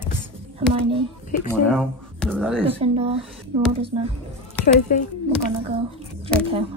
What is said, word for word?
Hermione. Pixie. Come on out. Whoever that is. Gryffindor. Who old is now? Trophy. McGonagall. Draco.